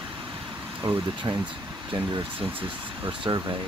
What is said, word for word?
oh, the transgender census or survey.